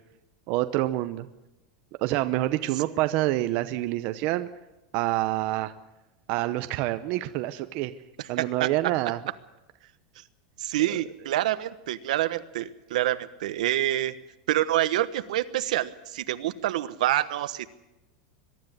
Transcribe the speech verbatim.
Otro mundo. O sea, mejor dicho, uno pasa de la civilización a, a los cavernícolas, ¿o qué? Cuando no había nada. Sí, claramente, claramente, claramente. Eh, pero Nueva York es muy especial. Si te gusta lo urbano, si